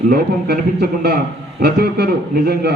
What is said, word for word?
లోపం కనిపించకుండా ప్రతి ఒక్కరూ నిజంగా